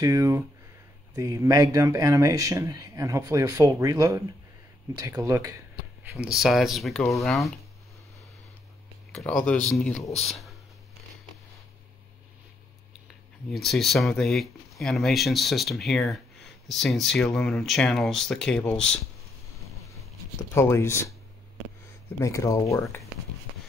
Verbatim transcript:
to the mag dump animation and hopefully a full reload. And take a look from the sides as we go around. Look at all those needles. You can see some of the animation system here, the C N C aluminum channels, the cables, the pulleys that make it all work.